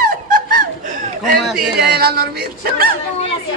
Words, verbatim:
El día de la dormir.